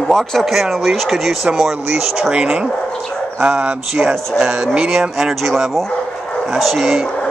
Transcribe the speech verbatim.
Walks okay on a leash, could use some more leash training. Um, she has a medium energy level. Uh, she